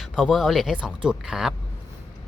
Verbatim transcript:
power outlet ให้สองจุดครับ